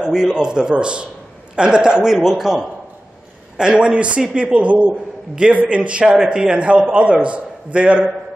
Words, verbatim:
ta'wil of the verse. And the ta'wil will come. And when you see people who give in charity and help others, their